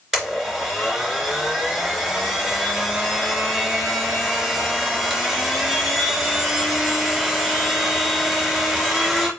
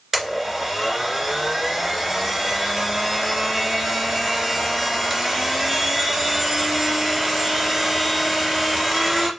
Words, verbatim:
(no speech)